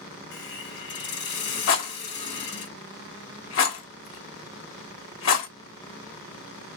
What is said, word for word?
(no speech)